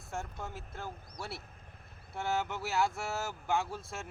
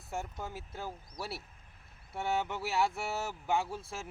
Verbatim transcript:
सर्पमित्र वनी. तर बघूया आज बागुल सर